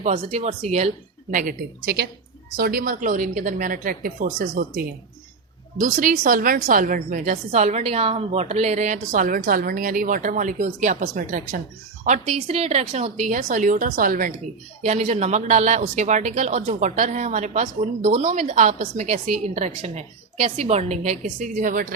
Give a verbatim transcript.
Positive और C L negative, ठीक है। सोडियम और क्लोरीन के दरमियान अट्रैक्टिव फोर्सेस होती हैं। दूसरी सॉल्वेंट सॉल्वेंट में, जैसे सॉल्वेंट यहाँ हम वाटर ले रहे हैं तो सॉल्वेंट सॉल्वेंट यानी वाटर मॉलिक्यूल्स की आपस में अट्रैक्शन। और तीसरी अट्रैक्शन होती है सॉल्यूट और सॉल्वेंट की, यानी जो नमक डाला है उसके पार्टिकल और जो वाटर है हमारे पास, उन दोनों में आपस में कैसी इंटरेक्शन है, कैसी बॉन्डिंग है, किसी जो है वो